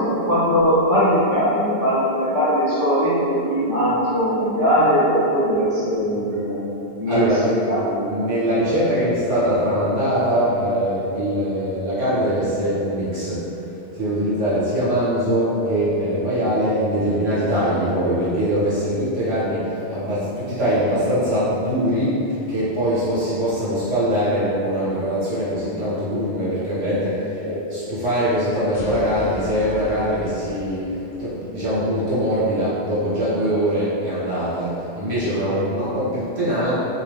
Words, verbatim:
Quando parli di carte, parli delle carte solamente di magico mondiale o può essere allora, nella ricetta che mi è stata tramandata eh, il, la carne deve essere un mix, si deve utilizzare sia manzo che maiale in determinati tagli proprio, perché devono essere tutte carni, tutti tagli abbastanza duri che poi si possano spallare con una preparazione così tanto lunga, perché ovviamente stufare così tanto la carne, se è una carne che si, diciamo, molto morbida, dopo già due ore è andata, invece una, una un po' più tenata